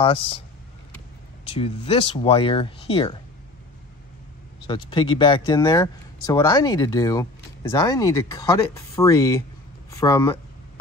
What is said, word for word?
across to this wire here. So it's piggybacked in there. So what I need to do is I need to cut it free from